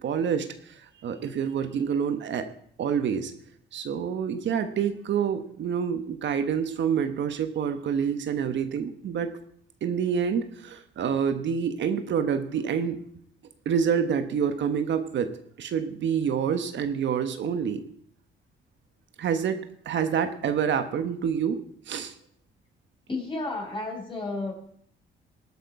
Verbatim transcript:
polished uh, if you're working alone uh, always. So yeah, take uh, you know guidance from mentorship or colleagues and everything, but in the end, uh, the end product, the end result that you're coming up with should be yours and yours only. Has that has that ever happened to you? Yeah, as uh,